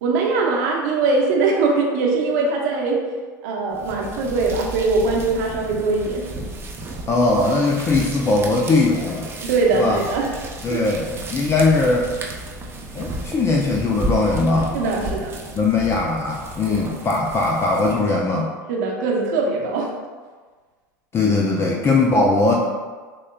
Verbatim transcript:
我南亚麻，因为现在我也是因为他在呃马刺队吧，所以我关注他稍微多一点。哦，那是克里斯保罗队友。对的，对的。对，应该是去年选秀的状元吧？是的，是的。文班亚马，嗯，法法法国球员嘛。是的，个子特别高。对对对对，跟保罗